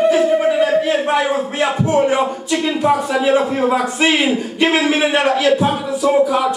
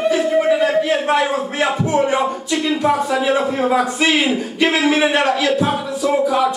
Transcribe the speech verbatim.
Distributed them eight virus via polio, chicken pox and yellow fever vaccine, giving million dollar eight packets of so-called